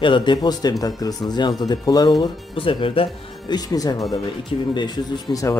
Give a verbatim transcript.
ya da depo sistemi taktırırsınız. Yanınızda depolar olur. Bu sefer de üç bin sayfada ve iki bin beş yüz üç bin sayfada